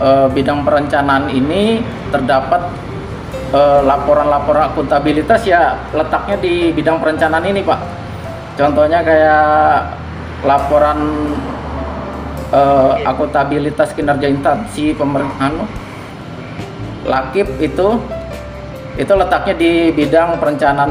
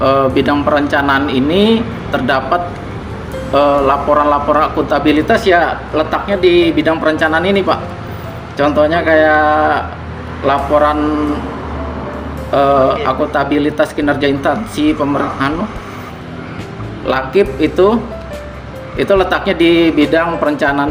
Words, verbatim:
uh, bidang perencanaan ini terdapat laporan-laporan uh, akuntabilitas ya letaknya di bidang perencanaan ini, Pak. Contohnya kayak laporan uh, akuntabilitas kinerja instansi pemerintahan, Lakip itu itu letaknya di bidang perencanaan